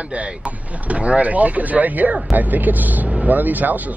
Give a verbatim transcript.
Monday. All right, I think it's right here. I think it's one of these houses.